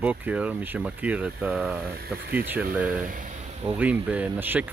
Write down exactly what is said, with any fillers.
בוקר, מי שמכיר את התפקיד של הורים בנשק